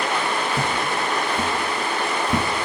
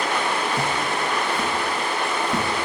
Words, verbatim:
(no speech)